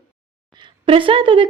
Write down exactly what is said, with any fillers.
ಪ್ರಸಾದದ